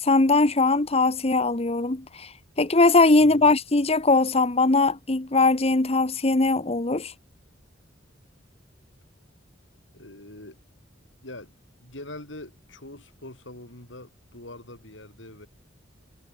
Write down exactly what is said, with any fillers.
Senden şu an tavsiye alıyorum. Peki mesela yeni başlayacak olsam bana ilk vereceğin tavsiye ne olur? Ee, Ya genelde çoğu spor salonunda duvarda bir yerde ve